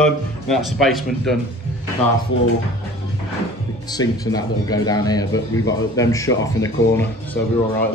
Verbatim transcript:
And that's the basement done, half floor. The sinks and that will go down here, but we've got them shut off in the corner, so we're all right.